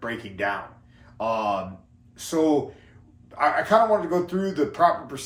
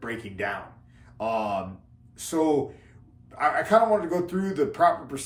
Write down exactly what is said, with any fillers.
breaking down. Um, so I, I kind of wanted to go through the proper procedure